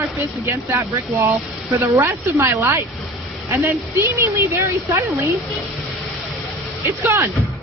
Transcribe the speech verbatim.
fist against that brick wall for the rest of my life. And then seemingly very suddenly, it's gone.